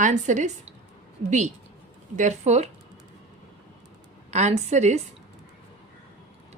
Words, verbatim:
Answer is B. Therefore, answer is